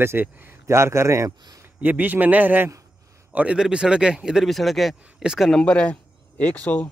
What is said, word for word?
से तैयार कर रहे हैं। ये बीच में नहर है और इधर भी सड़क है, इधर भी सड़क है। इसका नंबर है एक सौ